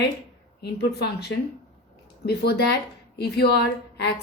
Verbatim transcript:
input function. Before that, if you are